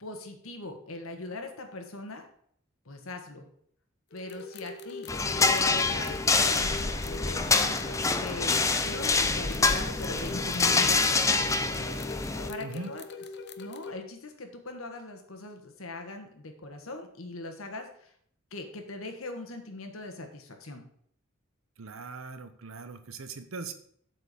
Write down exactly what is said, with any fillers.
positivo el ayudar a esta persona, pues hazlo. Pero si a ti ¿para qué lo haces? No, el chiste es que tú cuando hagas las cosas se hagan de corazón y los hagas que, que te deje un sentimiento de satisfacción. Claro, claro, que se sientas